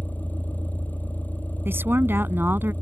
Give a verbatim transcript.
They swarmed out in all directions.